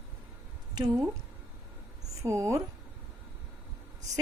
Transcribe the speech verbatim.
two, four,